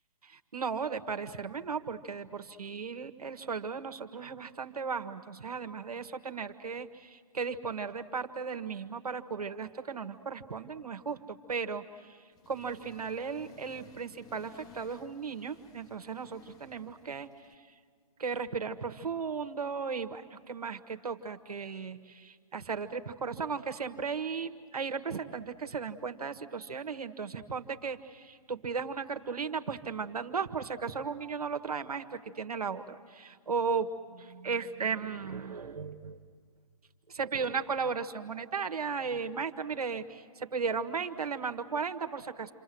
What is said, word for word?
No, de parecerme no, porque de por sí el, el sueldo de nosotros es bastante bajo. Entonces, además de eso, tener que, que disponer de parte del mismo para cubrir gastos que no nos corresponden no es justo. Pero como al final el, el principal afectado es un niño, entonces nosotros tenemos que, que respirar profundo y bueno, ¿qué más que toca? Que hacer de tripas corazón, aunque siempre hay, hay representantes que se dan cuenta de situaciones y entonces ponte que tú pidas una cartulina, pues te mandan dos, por si acaso algún niño no lo trae, maestro, aquí tiene la otra. O este, se pide una colaboración monetaria, eh, maestra, mire, se pidieron veinte, le mando cuarenta por si acaso.